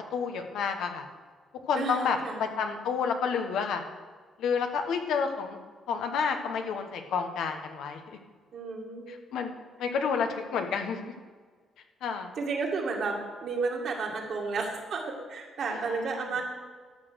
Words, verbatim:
ตู้เยอะมากอะค่ะ ทุกคนอา ต้องแบบค่ไปะ จำตู้แล้วก็รื้ออะค่ะ รื้อแล้วก็ อุ๊ย เจอของ ของอาม่า ก็มาโยนใส่กองกลางกันไว้ อืม มัน มันก็ดูระทึกเหมือน กัน ค่ะ จริง ๆ ก็คือเหมือนแบบมีมาตั้งแต่ตอนอากง แล้ว แต่ตอนนั้นก็อาม่า